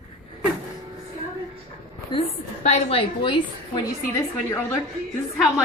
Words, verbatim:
This is, by the way, boys, when you see this when you're older, this is how much